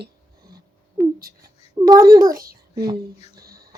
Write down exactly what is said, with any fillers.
বন্ধুই। হুম